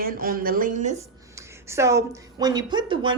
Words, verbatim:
on the leanness. So when you put the one